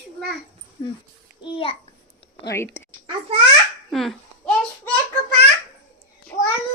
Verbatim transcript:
Iya. Right. Apa? Hmm.